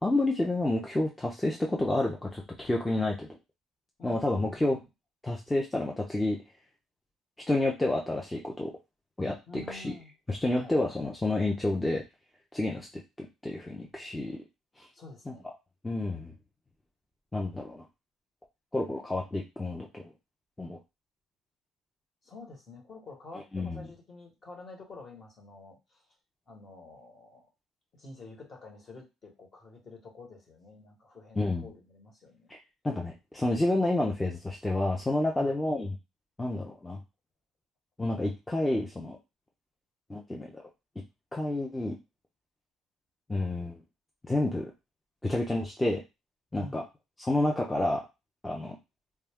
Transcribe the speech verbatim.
あんまり自分が目標を達成したことがあるのかちょっと記憶にないけど、まあ、多分目標を達成したらまた次、人によっては新しいことをやっていくし、人によってはそのその延長で次のステップっていう風にいくし、そうですね。なんか、うん、なんだろうな、コロコロ変わっていくものだと思そうですね。コロコロ変わってう。うも最終ん、的に変わらないところが今、その、あの、人生を豊かにするってこう掲げてるところですよね。なんか普遍うのゴーん。ルになりますよね。なんかね、その自分の今のフェーズとしては、その中でも、なんだろうな、もうなんか一回、その、なんて言えばいいんだろう、一回、うん、全部ぐちゃぐちゃにして、なんうん。か、その中から、あの、